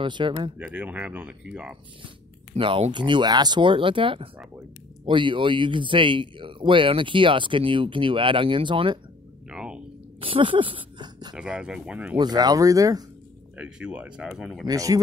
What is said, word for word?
Sherman? Yeah, they don't have it on the kiosk. No, can you ask for it like that? Probably. Or you, or you can say, wait, on the kiosk, can you can you add onions on it? No. That's why I was like wondering. Was Valerie there? Yeah, she was. I was wondering what. Man, she